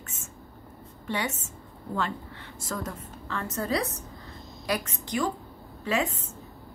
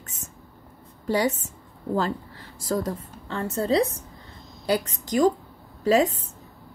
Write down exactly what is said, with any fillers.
x plus one. So the answer is x cube plus